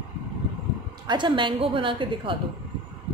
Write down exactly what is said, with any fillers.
अच्छा मैंगो बना के दिखा दो।